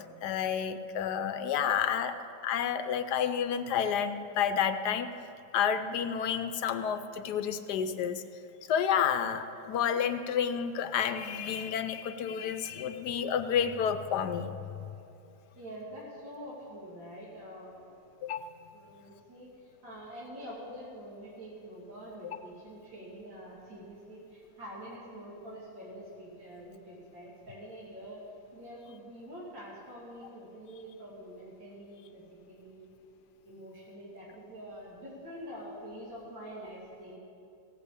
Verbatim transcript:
like uh, yeah I, I like I live in Thailand by that time. I would be knowing some of the tourist places. So yeah, volunteering and being an eco tourist would be a great work for me. Yes, that's so true, right? Uh, mm, see, uh, any of the community take yoga or meditation training uh, seriously. Thailand is known for its wellness ret- uh, retreats, right? Spending a year there could be, you know, transform me totally from mentally, physically, emotionally. That would be a different uh, phase of my life stage.